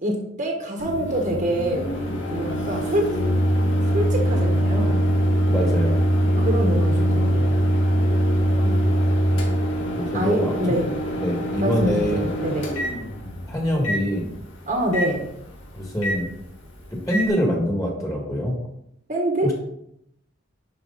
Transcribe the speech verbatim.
이때 가사는 또 되게 뭐랄까 솔, 솔직하잖아요. 맞아요. 그런 노래 좋고. 아이, 네. 네, 이번에 네네. 한영이 아, 네. 무슨 밴드를 만든 것 같더라고요. 밴드?